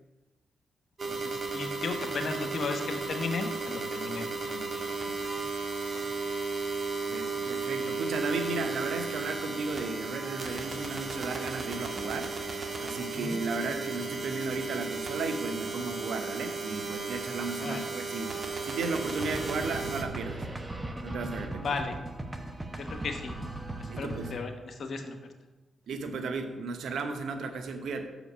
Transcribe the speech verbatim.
Y digo que apenas la última vez que lo terminé, lo terminé. Perfecto. Escucha, David, mira, la verdad es que hablar contigo de Red Dead Redemption me ha hecho dar ganas de irlo a jugar. Así que la verdad es que me estoy prendiendo ahorita la consola y pues me pongo a jugar, ¿vale? Y pues ya charlamos en ah. pues, si, si tienes la oportunidad de jugarla, no la pierdas. No te vas a arrepentir. Vale, yo creo que sí. Espero que estos días en oferta. Listo, pues David, nos charlamos en otra ocasión, cuídate.